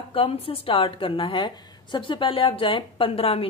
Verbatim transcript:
कम से स्टार्ट करना है। सबसे पहले आप जाएं पंद्रह मिनट